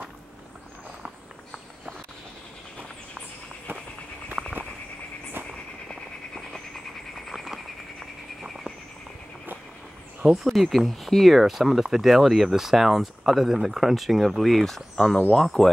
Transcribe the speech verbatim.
Hopefully you can hear some of the fidelity of the sounds other than the crunching of leaves on the walkway.